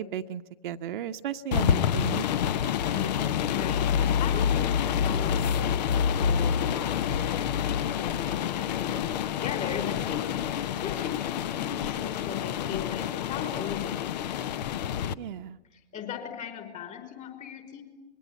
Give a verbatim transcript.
baking together, especially as a team. I don't think that was successful um, working together, let's say cooking when I feel like how old. Yeah. Is that the kind of balance you want for your team?